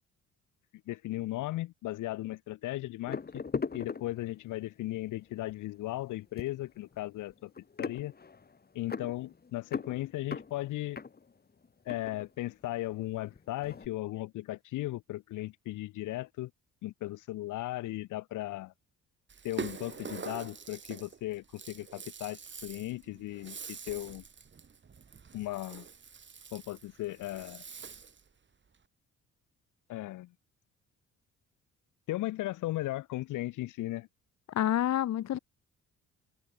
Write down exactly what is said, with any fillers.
definir um nome baseado numa estratégia de marketing, e depois a gente vai definir a identidade visual da empresa, que no caso é a sua pizzaria. Então, na sequência, a gente pode é, pensar em algum website ou algum aplicativo para o cliente pedir direto no, pelo celular, e dá para ter um banco de dados para que você consiga captar esses clientes e, e ter um, uma, como posso dizer, é, é, ter uma interação melhor com o cliente em si, né? Ah, muito